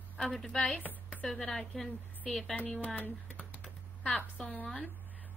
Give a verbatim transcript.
other device so that I can see if anyone pops on.